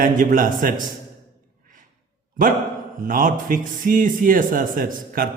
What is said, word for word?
tangible assets, but not fictitious assets.